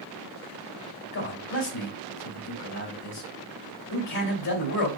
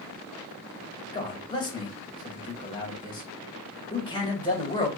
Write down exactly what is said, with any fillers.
God bless me, said the Duke aloud at this. Who can have done the world